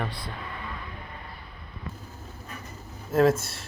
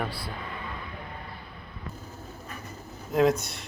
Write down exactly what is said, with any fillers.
size. Evet.